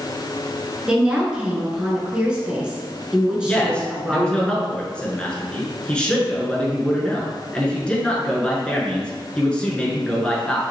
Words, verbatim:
They now came upon a clear space in which yes, there was no help for it, said the Master Thief. He should go whether he would or no, and if he did not go by fair means, he would soon make him go by foul.